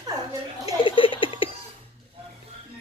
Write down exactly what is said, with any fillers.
(no speech)